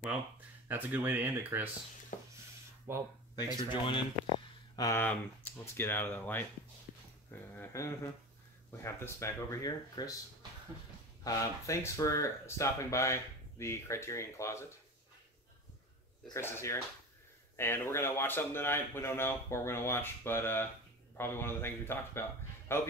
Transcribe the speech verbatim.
Well, that's a good way to end it, Chris. Well, thanks, thanks for, for joining. Um, let's get out of that light. Uh-huh. We have this back over here, Chris. Uh, thanks for stopping by the Criterion Closet. This Chris guy. is here. And we're going to watch something tonight. We don't know what we're going to watch, but uh, probably one of the things we talked about. I hope